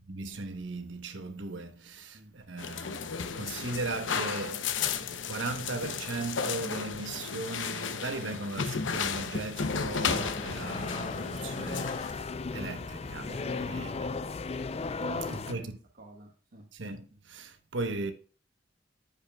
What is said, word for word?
emissioni di, di C O due. Eh, considera che il quaranta per cento delle emissioni totali vengono dal settore energetico e dalla produzione elettrica. Poi, sì. Poi